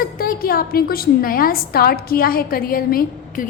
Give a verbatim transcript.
सकता है कि आपने कुछ नया स्टार्ट किया है करियर में, क्योंकि